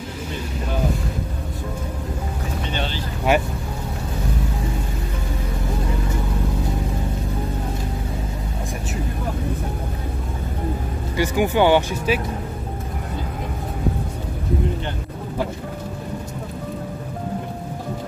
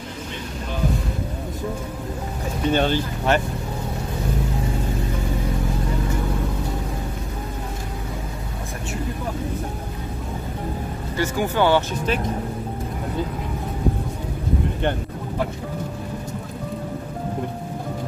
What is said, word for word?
Énergie. Ouais. Ah, ça tue. Qu'est-ce qu'on fait? On va voir chez Steak. Ah.